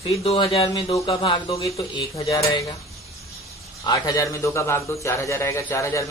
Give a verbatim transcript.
फिर दो हजार में दो का भाग दोगे तो एक हजार आएगा, आठ हजार में दो का भाग दो चार हजार आएगा, चार हजार